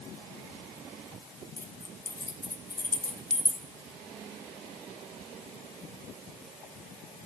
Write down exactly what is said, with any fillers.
(no speech)